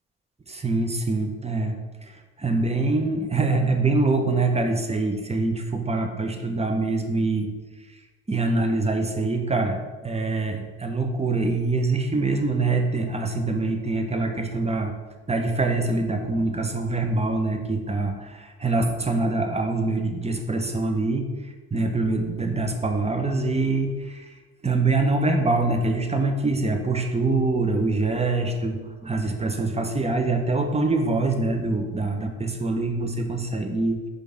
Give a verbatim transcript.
Sim, sim. É, é bem, é, é bem louco, né, cara, isso aí. Se a gente for parar para estudar mesmo e, e analisar isso aí, cara, é, é loucura. E existe mesmo, né? Tem- assim também tem aquela questão da, da diferença ali da comunicação verbal, né? Que está relacionada aos meios de, de expressão ali, né? Pelo meio da- das palavras e também a não verbal, né? Que é justamente isso, é a postura, o gesto, as expressões faciais e até o tom de voz, né? Do, da, da pessoa ali que você consegue